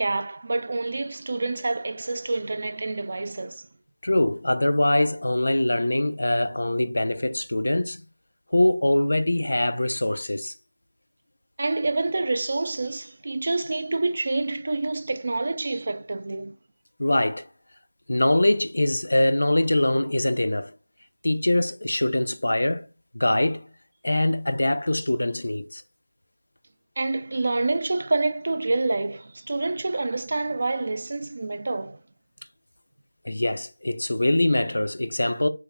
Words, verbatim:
cap, but only if students have access to internet and devices. True, otherwise, online learning uh, only benefits students who already have resources. And even the resources, teachers need to be trained to use technology effectively. Right. Knowledge is uh, knowledge alone isn't enough. Teachers should inspire, guide, and adapt to students' needs. And learning should connect to real life. Students should understand why lessons matter. Yes, it's really matters. Example